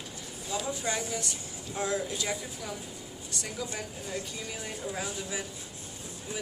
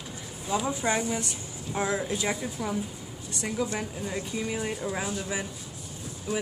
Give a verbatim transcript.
Lava fragments are ejected from a single vent and accumulate around the vent